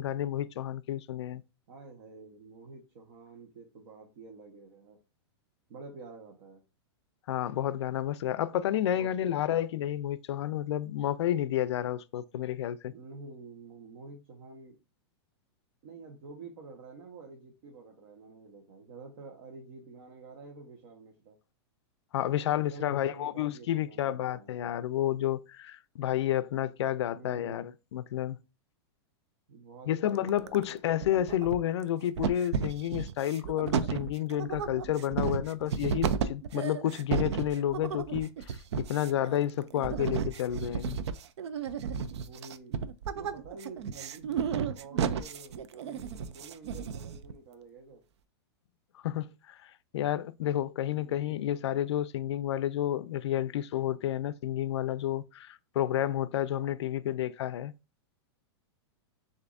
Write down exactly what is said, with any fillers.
गाने मोहित चौहान के भी सुने हैं। हाय हाय, मोहित चौहान के तो बात ही अलग है यार। बड़ा प्यारा गाता है। हाँ बहुत गाना मस्त गा, अब पता नहीं नए गाने ला रहा है कि नहीं मोहित चौहान, मतलब मौका ही नहीं दिया जा रहा उसको अब तो मेरे ख्याल से। नहीं, मो- मोहित चौहान नहीं, अब जो भी पकड़ रहा है ना वो अरिजीत भी पकड़ रहा है, मैंने ये देखा है ज्यादातर अरिजीत गाने गा रहा है तो विशाल मिश्रा। हाँ विशाल जो मिश्रा भाई, गाने वो भी काफी उसकी भी अच्छे क्या गाते हैं। बात है यार, वो जो भाई है अपना क्या गाता है यार, हम्म। मतलब ये बहुत सब बहुत मतलब कुछ ऐसे ऐसे लोग हैं ना जो कि पूरे सिंगिंग स्टाइल को और जो सिंगिंग जो इनका कल्चर बना हुआ है ना, बस यही चि- मतलब कुछ गिने चुने लोग हैं जो कि इतना ज्यादा इन सबको आगे लेके चल रहे हैं। वही। वो पता नहीं अरिजीत सिंह के सॉन्ग्स कभी वो नहीं उनके गले से निकाले गए थे। यार देखो कहीं ना कहीं ये सारे जो सिंगिंग वाले जो रियलिटी शो होते हैं ना, सिंगिंग वाला जो प्रोग्राम होता है जो हमने टीवी पे देखा है,